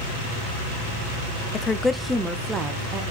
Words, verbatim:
if her good humor flagged at